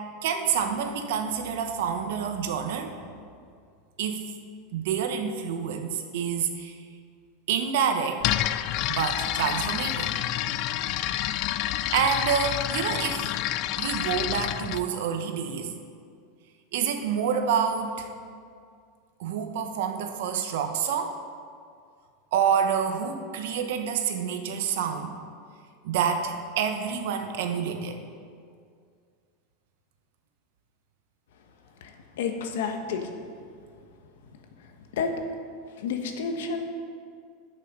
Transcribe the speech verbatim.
can someone be considered a founder of genre if their influence is indirect but transformative? And uh, you know, if we go back to those early days, is it more about who performed the first rock song or uh, who created the signature sound that everyone emulated? Exactly. That distinction